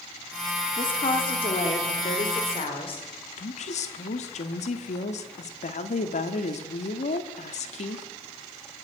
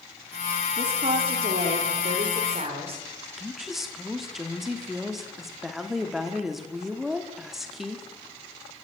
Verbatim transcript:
This caused a delay of thirty-six hours. Don't you suppose Jonesy feels as badly about it as we will? Asked Keith.